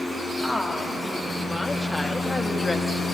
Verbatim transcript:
Ah, my child has dressed